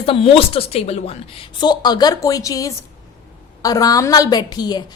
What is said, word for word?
The most stable one. सो अगर कोई चीज आराम नाल बैठी है